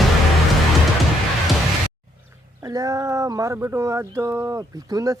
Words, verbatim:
અલ્યા મારો બેટો આજ તો પીધું નથી.